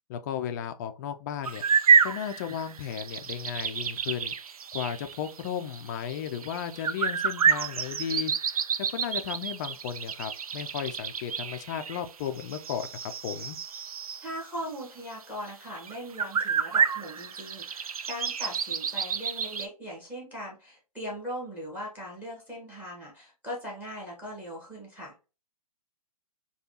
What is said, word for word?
แล้วก็เวลาออกนอกบ้านเนี่ยก็น่าจะวางแผนเนี่ยได้ง่ายยิ่งขึ้นกว่าจะพกร่มไหมหรือว่าจะเลี่ยงเส้นทางไหนดีแล้วก็น่าจะทำให้บางคนเนี่ยครับไม่ค่อยสังเกตธรรมชาติรอบตัวเหมือนเมื่อก่อนนะครับผม ถ้าข้อมูลพยากรณ์นะคะแม่นยำถึงระดับถนนจริงๆการตัดสินใจเรื่องเล็กๆอย่างเช่นการเตรียมร่มหรือว่าการเลือกเส้นทางอ่ะก็จะง่ายแล้วก็เร็วขึ้นค่ะ